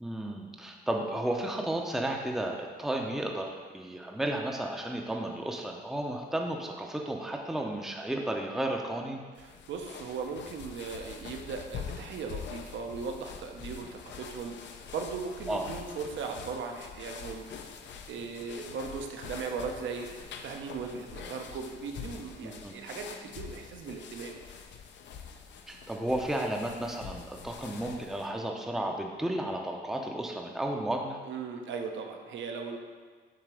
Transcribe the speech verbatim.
إمم. طب هو في خطوات سريعة كده الطاعم يقدر يعملها مثلًا عشان يطمن الأسرة إن هو مهتم بثقافتهم حتى لو مش هيقدر يغيّر القوانين؟ بُص، هو ممكن يبدأ بتحية لطيفة ويوضّح تقديره لثقافتهم، برضه ممكن آه. يدّيهم فرصة يعبّروا عن احتياجهم، آآ برضه استخدام عبارات زي فاهمين وجهة نظركم، بيدّيهم يعني اهم. الحاجات دي بتدّيهم إحساس بالاهتمام. طب هو في علامات مثلًا الطاقم ممكن يلاحظها بسرعة بتدل على توقعات الأسرة من أول مواجهة؟ إمم، أيوه طبعًا، هي لو